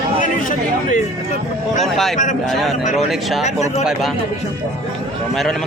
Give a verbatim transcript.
four five. Ayan, Rolex siya, four five ha. So mayroon naman